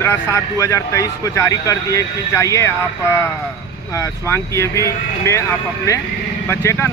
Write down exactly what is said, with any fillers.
पंद्रह सात दो हज़ार तेईस को जारी कर दिए कि जाइए आप स्वान टी वी में आप अपने बच्चे का